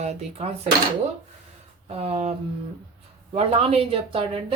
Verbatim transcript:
అది కాన్సెప్ట్. వాళ్ళ నాన్న ఏం చెప్తాడంటే